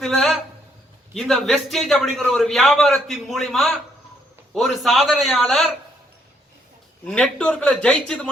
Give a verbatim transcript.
இந்த வெஸ்டேஜ் அப்படிங்கிற ஒரு வியாபாரத்தின் மூலமா ஒரு சாதனையாளர் நெட்வொர்க்ல ஜெயிச்சது